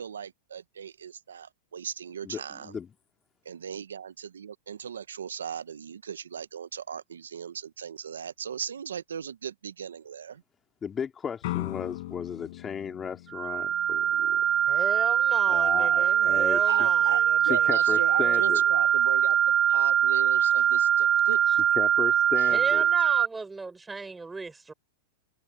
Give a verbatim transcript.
feel like a date is not wasting your time. The, the, and then he got into the intellectual side of you because you like going to art museums and things of that. So it seems like there's a good beginning there. The big question was, was it a chain restaurant? Hell no, uh, nigga. Hell she, no. She kept her standard. I just tried to bring out the positives of this. Good. She kept her standard. Hell no, it was no chain restaurant.